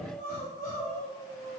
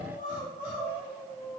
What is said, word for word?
(no speech)